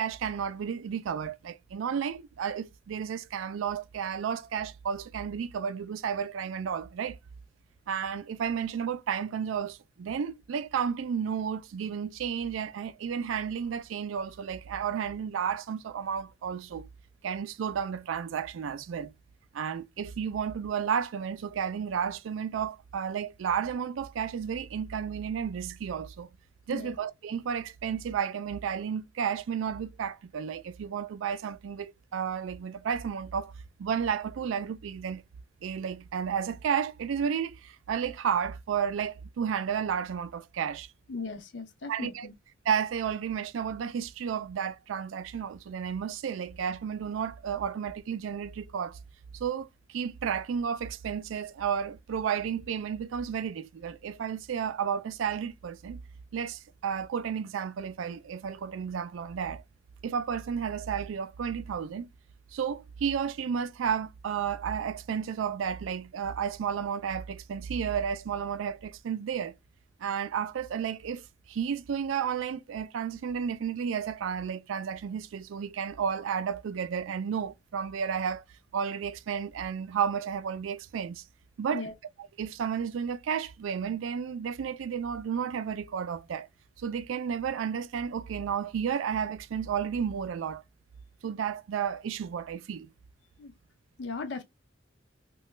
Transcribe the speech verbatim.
cash cannot be re- recovered. Like in online, uh, if there is a scam, lost ca- lost cash also can be recovered due to cyber crime and all, right? And if I mention about time consume also, then like counting notes, giving change, and, and even handling the change also, like or handling large sums of amount also can slow down the transaction as well. And if you want to do a large payment, so carrying large payment of uh, like large amount of cash is very inconvenient and risky also, just Yes. because paying for expensive item entirely in cash may not be practical. Like if you want to buy something with uh, like with a price amount of one lakh or two lakh rupees, then a like and as a cash it is very uh, like hard for like to handle a large amount of cash. Yes, yes, And even definitely. as I already mentioned about the history of that transaction also, then I must say like cash payment do not uh, automatically generate records. So keep tracking of expenses or providing payment becomes very difficult. If I'll say uh, about a salaried person, let's uh, quote an example. If I if I'll quote an example on that, if a person has a salary of twenty thousand, so he or she must have uh, uh, expenses of that, like uh, a small amount I have to expense here, a small amount I have to expense there. And after like if he's doing a online uh, transaction, then definitely he has a tra- like transaction history, so he can all add up together and know from where I have already expend and how much I have already expensed. But Yes. like, if someone is doing a cash payment, then definitely they not do not have a record of that, so they can never understand, okay, now here I have expense already more a lot. So that's the issue what I feel. Yeah, definitely.